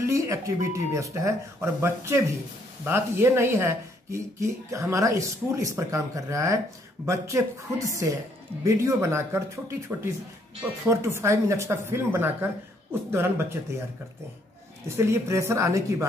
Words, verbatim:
Activity based है और बच्चे भी, बात ये नहीं है कि, कि हमारा स्कूल इस पर काम कर रहा है, बच्चे खुद से वीडियो बनाकर छोटी छोटी फोर टू फाइव मिनट्स का फिल्म बनाकर उस दौरान बच्चे तैयार करते हैं। इसलिए प्रेशर आने की बात